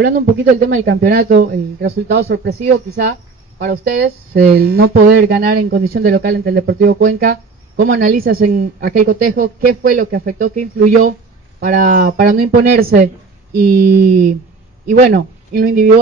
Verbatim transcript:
Hablando un poquito del tema del campeonato, el resultado sorpresivo quizá para ustedes, el no poder ganar en condición de local ante el Deportivo Cuenca. ¿Cómo analizas en aquel cotejo? ¿Qué fue lo que afectó, qué influyó para, para no imponerse? Y, y bueno, en lo individual.